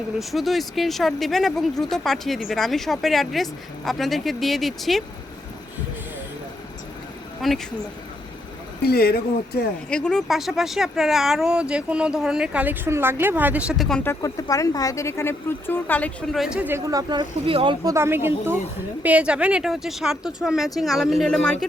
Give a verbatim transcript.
এগুলো শুধু স্ক্রিনশট দিবেন এবং দ্রুত পাঠিয়ে দিবেন। আমি শপের অ্যাড্রেস আপনাদেরকে দিয়ে দিচ্ছি। অনেক সুন্দর এরকম হচ্ছে। এগুলোর পাশাপাশি আপনারা আরও যে কোনো ধরনের কালেকশন লাগলে ভাইদের সাথে কন্ট্যাক্ট করতে পারেন। ভাইদের এখানে প্রচুর কালেকশন রয়েছে যেগুলো আপনারা খুবই অল্প দামে কিন্তু পেয়ে যাবেন। এটা হচ্ছে সার্থ ছোঁয়া ম্যাচিং আলামিন রেল মার্কেট।